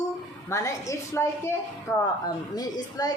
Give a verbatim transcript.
মানে it's like a uh, um, it's like